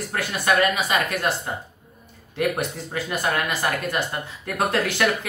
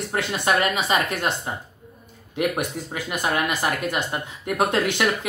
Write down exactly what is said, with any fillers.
प्रश्न सगळ्यांना सारखेच असतात ते पस्तीस प्रश्न सगळ्यांना सारखेच असतात ते फक्त रिशल्फ